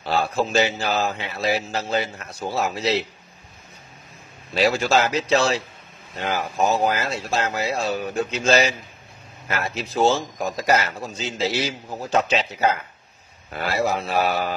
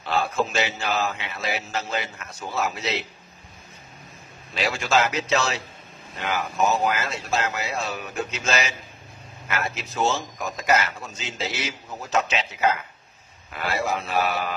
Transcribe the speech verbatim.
à, không nên uh, hạ lên nâng lên hạ xuống làm cái gì. Nếu mà chúng ta biết chơi à, khó quá thì chúng ta mới uh, đưa kim lên hạ kim xuống, còn tất cả nó còn zin để im, không có trọt trẹt gì cả. Đấy, bạn uh,